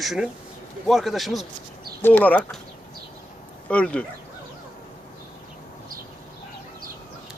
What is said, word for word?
Düşünün, bu arkadaşımız boğularak öldü.